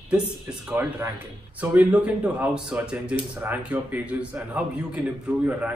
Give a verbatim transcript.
This is called ranking. So we'll look into how search engines rank your pages and how you can improve your ranking